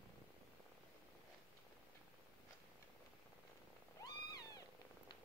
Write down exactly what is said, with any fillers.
(no speech)